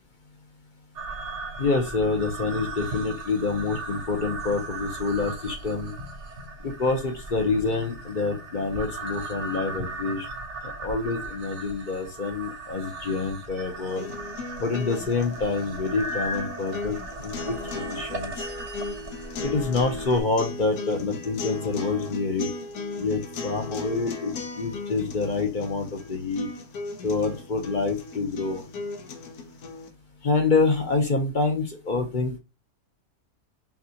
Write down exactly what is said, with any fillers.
Yes, uh, the sun is definitely the most important part of the solar system because it's the reason the planets move and life exist. I always imagine the sun as a giant fireball, but in the same time, very calm and perfect in its positions. It is not so hot that uh, nothing can survive near it, yet from away it gives just the right amount of the heat to earth for life to grow. And uh, I sometimes uh, think